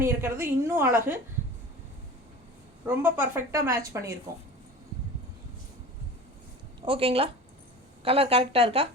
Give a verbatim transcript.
இருக்கிறது இன்னும் அழகு, ரொம்ப பர்ஃபெக்டாக மேட்ச் பண்ணியிருக்கோம். ஓகேங்களா? கலர் கரெக்டாக இருக்கா?